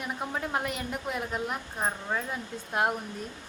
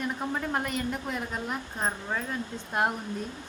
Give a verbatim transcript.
వెనకంబటి మళ్ళీ ఎండకు వెళ్ళకల్లా కర్రగా అనిపిస్తూ ఉంది.